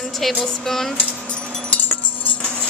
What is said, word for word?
tablespoon.